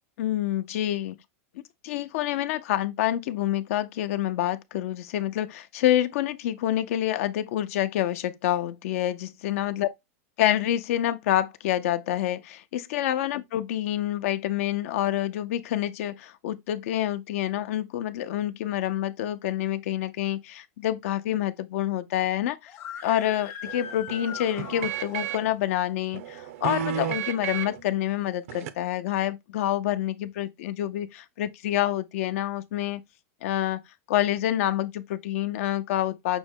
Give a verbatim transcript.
हुँ, जी। ठीक होने में ना खान-पान की भूमिका की अगर मैं बात करूँ, जैसे मतलब शरीर को ना ठीक होने के लिए अधिक ऊर्जा की आवश्यकता होती है, जिससे ना मतलब कैलोरी से ना प्राप्त किया जाता है। इसके अलावा ना प्रोटीन, विटामिन और जो भी खनिज ऊतकें होती हैं ना, उनको मतलब उनकी मरम्मत करने में कहीं न कहीं मतलब काफ़ी महत्वपूर्ण होता है, है ना? और देखिए प्रोटीन शरीर के ऊतकों को ना बनाने और मतलब उनकी मरम्मत करने में मदद करता है। घाय घाव भरने की प्रक जो भी प्रक्रिया होती है ना, उसमें अ, कोलेजन नामक जो प्रोटीन अ, का उत्पादन